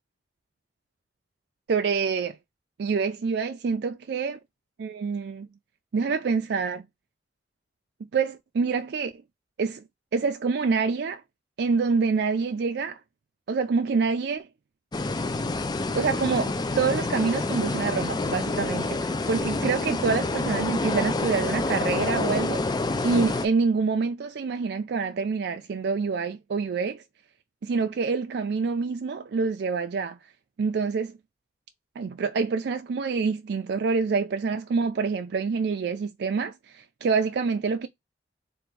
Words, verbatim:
Sobre U X U I, siento que, mm, déjame pensar, pues mira que es, esa es como un área en donde nadie llega, o sea, como que nadie, o sea, como todos los caminos conducen a Roma, básicamente, porque creo que todas las personas empiezan a estudiar una carrera o algo y en ningún momento se imaginan que van a terminar siendo U I o U X, sino que el camino mismo los lleva allá. Entonces, hay, pro- hay personas como de distintos roles, o sea, hay personas como, por ejemplo, ingeniería de sistemas, que básicamente lo que